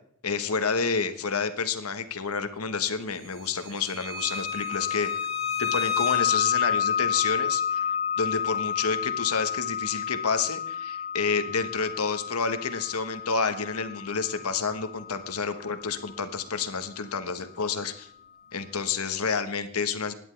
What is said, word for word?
Eh, fuera de, fuera de personaje, qué buena recomendación, me, me gusta cómo suena, me gustan las películas que te ponen como en estos escenarios de tensiones, donde por mucho de que tú sabes que es difícil que pase, eh, dentro de todo es probable que en este momento a alguien en el mundo le esté pasando con tantos aeropuertos, con tantas personas intentando hacer cosas, entonces realmente es una